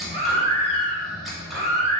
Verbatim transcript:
(no speech)